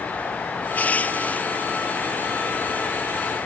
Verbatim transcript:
(no speech)